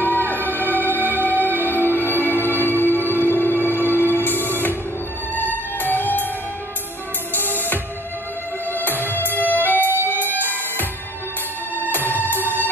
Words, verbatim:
(no speech)